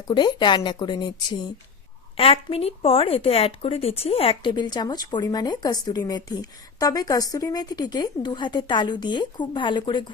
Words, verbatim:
করে রান্না করে নিচ্ছি। এক মিনিট পর এতে অ্যাড করে দিচ্ছি এক টেবিল চামচ পরিমাণে কস্তুরি মেথি। তবে কস্তুরি মেথিটিকে দু হাতে তালু দিয়ে খুব ভালো করে